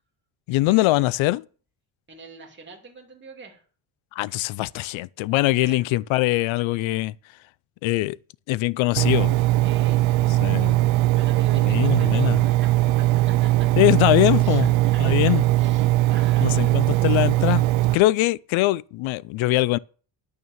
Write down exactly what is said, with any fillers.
¿Y en dónde lo van a hacer? En el Nacional tengo entendido que es. Ah, entonces falta gente. Bueno, que Linkin Park es algo que eh, es bien conocido. Sí, Sí. bueno, amigo, ahí te dejo Buena, la buena. entrada. Sí, está bien, po. Está bien. No sé en cuánto está la entrada. Creo que, creo que me- yo vi algo en